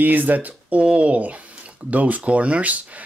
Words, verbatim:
is that all those corners